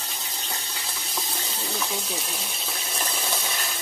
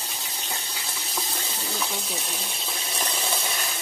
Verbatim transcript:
দিয়ে দেবো।